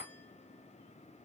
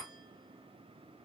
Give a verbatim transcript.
(no speech)